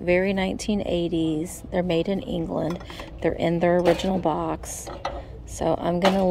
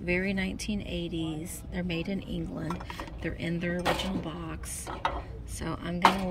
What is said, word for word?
Very nineteen eighties. They're made in England. They're in their original box. So I'm going to